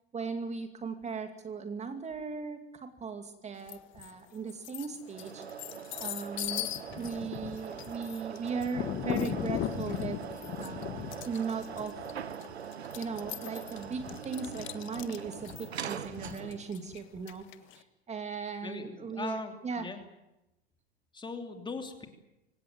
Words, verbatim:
When we compare to another couples that uh, in the same stage, um, we we we are very grateful that uh, not of you know like uh, big things like money is the big things in a relationship, you know, and Maybe, we are uh, yeah. yeah. So those